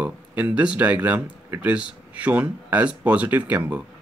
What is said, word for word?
In this diagram, it is shown as positive camber.